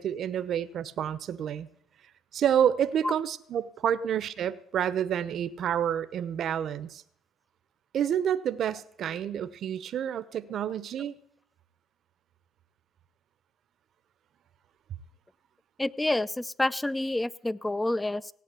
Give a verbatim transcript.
to innovate responsibly. So it becomes a partnership rather than a power imbalance. Isn't that the best kind of future of technology? It is, especially if the goal is